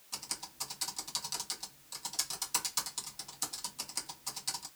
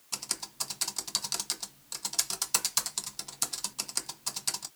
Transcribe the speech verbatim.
(no speech)